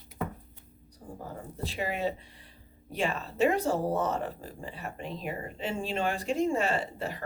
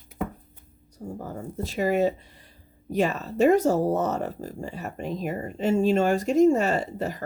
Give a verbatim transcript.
It's on the bottom. The Chariot. Yeah, there's a lot of movement happening here. And, you know, I was getting that the